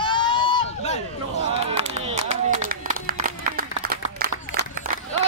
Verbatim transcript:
Bello!